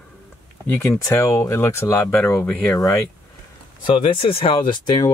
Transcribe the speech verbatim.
you can tell it looks a lot better over here, right? So this is how the steering wheel